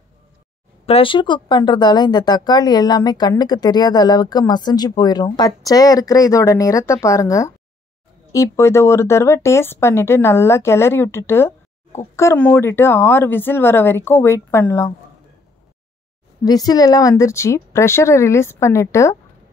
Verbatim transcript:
Pressure cook பண்ணுறதால இந்த தக்காளி எல்லாமே கண்ணுக்கு தெரியாத அளவுக்கு மசிஞ்சு போயிடும். பச்சையாக இருக்கிற இதோட நிறத்தை பாருங்கள். இப்போ இதை ஒரு தடவை டேஸ்ட் பண்ணிவிட்டு நல்லா கிளறி விட்டுட்டு குக்கர் மூடிட்டு ஆறு விசில் வர வரைக்கும் வெயிட் பண்ணலாம். விசில் எல்லாம் வந்துருச்சு. ப்ரெஷரை ரிலீஸ் பண்ணிவிட்டு